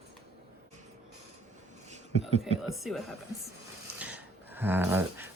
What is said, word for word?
Okay, let's see what happens. Uh,